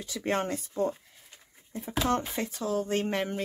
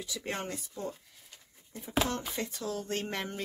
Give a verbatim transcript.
to be honest, but if I can't fit all the memory